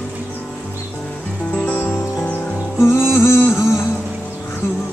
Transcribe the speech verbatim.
Ooh.